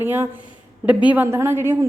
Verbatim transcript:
ਡੱਬੀ ਬੰਦ ਹੈ ਨਾ ਜਿਹੜੀਆਂ